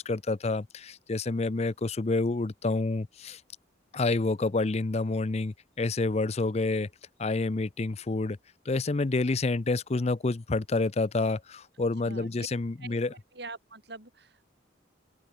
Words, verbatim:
करता था। जैसे मैं मेरे को सुबह उठता हूँ, आई woke up early in the morning, ऐसे वर्ड्स हो गए, आई एम ईटिंग फूड। तो ऐसे मैं डेली सेंटेंस कुछ ना कुछ पढ़ता रहता था। और अच्छा, मतलब जैसे जैसे मेरे, टाइम पे भी आप मतलब